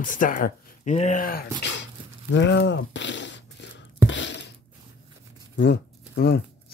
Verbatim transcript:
Star. Yeah. Yeah. Uh, uh.